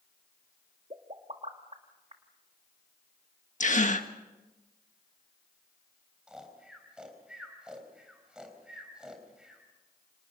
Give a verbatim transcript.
(no speech)